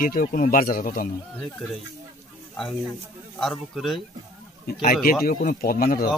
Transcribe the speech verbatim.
itu kono barjara to tano. Hei kerai, ang arbo kerai. I P L itu kono pod mana to.